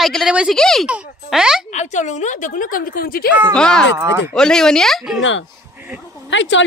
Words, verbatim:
cycle रे बसी की हैं आ चलो न देखो न कम कौन चिटी हां ओल्है बनिया ना हाय चल